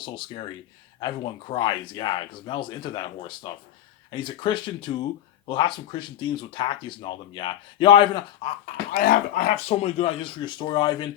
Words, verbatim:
so scary. Everyone cries, yeah, because Mel's into that horror stuff. And he's a Christian too. He'll have some Christian themes with Takis and all them, yeah. Yeah, Ivan, I, I have I have so many good ideas for your story, Ivan.